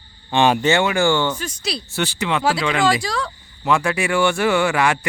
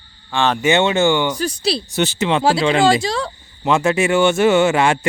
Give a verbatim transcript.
దేవుడు సృష్టి సృష్టి మొత్తం చూడండి. మొదటి రోజు రాత్రి